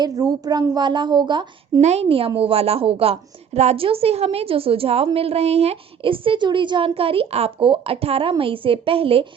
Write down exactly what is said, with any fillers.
रूप रंग वाला होगा, नए नियमों वाला होगा। राज्यों से हमें जो सुझाव मिल रहे हैं, इससे जुड़ी जानकारी आपको अठारह मई से पहले